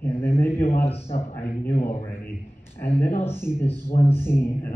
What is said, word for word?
Yeah, there may be a lot of stuff I knew already, and then I'll see this one scene and